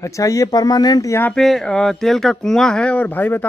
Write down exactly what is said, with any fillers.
अच्छा, ये परमानेंट यहाँ पे तेल का कुआं है और भाई बता